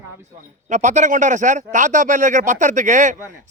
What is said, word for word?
நான் பத்திரம் கொண்டு வரேன் சார். தாத்தா பேர்ல இருக்கிற பத்திரத்துக்கு